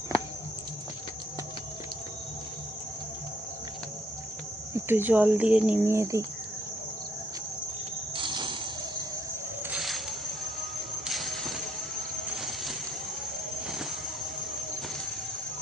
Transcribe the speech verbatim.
একটু জল দিয়ে নিমিয়ে দিই।